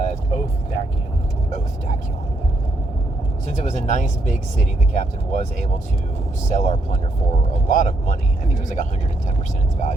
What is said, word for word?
Uh, Oath-Daciel. Oath-Daciel. Since it was a nice big city, the captain was able to sell our plunder for a lot of money. I think it was like one hundred ten percent its value.